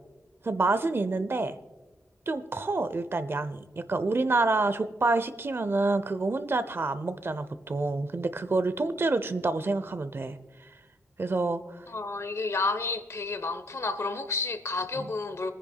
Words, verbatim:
그래서 맛은 있는데 좀 커, 일단 양이. 약간 우리나라 족발 시키면은 그거 혼자 다 안 먹잖아, 보통. 근데 그거를 통째로 준다고 생각하면 돼. 그래서 아, 이게 양이 되게 많구나. 그럼 혹시 가격은 물